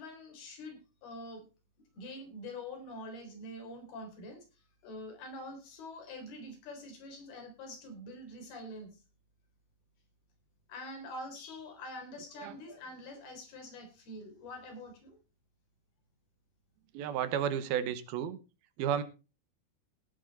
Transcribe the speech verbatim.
One should uh, gain their own knowledge, their own confidence, uh, and also every difficult situations help us to build resilience. And also I understand this, and less I stressed I feel. What about you? Yeah, whatever you said is true. You have